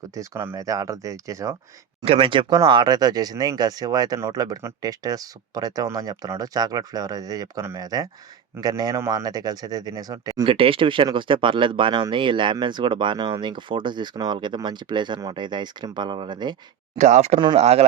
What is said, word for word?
తీసుకున్నాం. మేమైతే ఆర్డర్ అయితే ఇచ్చేసాం. ఇంకా మేము చెప్పుకున్న ఆర్డర్ అయితే వచ్చేసింది. ఇంకా శివ అయితే నోట్లో పెట్టుకొని టేస్ట్ అయితే సూపర్ అయితే ఉందని చెప్తున్నాడు. చాక్లెట్ ఫ్లేవర్ అయితే చెప్పుకున్నాం మేమైతే. ఇంకా నేను మా అన్న అయితే కలిసి అయితే తినేసాం. ఇంకా టేస్ట్ విషయానికి వస్తే పర్లేదు, బాగానే ఉంది. ఈ ల్యాంబెన్స్ కూడా బాగానే ఉంది. ఇంకా ఫోటోస్ తీసుకునే వాళ్ళకైతే మంచి ప్లేస్ అనమాట ఇది ఐస్ క్రీమ్ పార్లర్ అనేది. ఇంకా ఆఫ్టర్నూన్ ఆగల